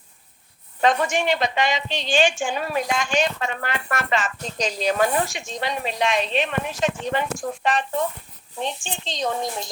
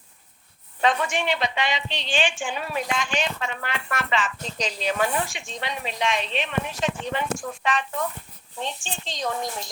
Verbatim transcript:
प्रभु जी ने बताया कि ये जन्म मिला है परमात्मा प्राप्ति के लिए, मनुष्य जीवन मिला है। ये मनुष्य जीवन छूटा तो नीचे की योनि मिली।